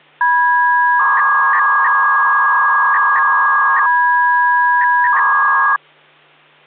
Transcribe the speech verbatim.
(no speech)